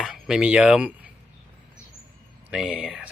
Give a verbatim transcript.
ไม่มีเยิ้มนี่